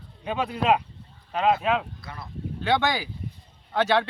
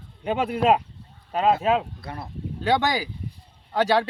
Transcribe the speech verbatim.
લે બત્રીજા તારા ખ્યાલ ગણો લે ભાઈ આ ઝાડ